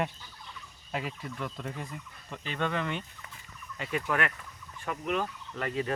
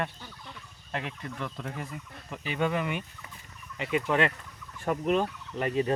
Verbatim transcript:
এক একটি দূরত্ব রেখেছি। তো এইভাবে আমি একের পর এক সবগুলো লাগিয়ে